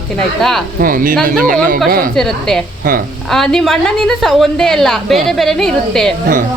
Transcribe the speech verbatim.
ಆಯ್ತಾ ನಂದು own questions ಇರುತ್ತೆ. ನಿಮ್ ಅಣ್ಣ ನೀನು ಒಂದೇ ಅಲ್ಲ, ಬೇರೆ ಬೇರೆನೇ ಇರುತ್ತೆ.